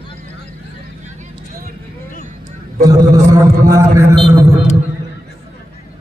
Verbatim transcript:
Betul-betul sangat benar.